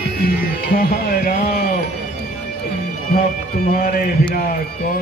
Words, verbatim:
राम, अब तुम्हारे बिना कौन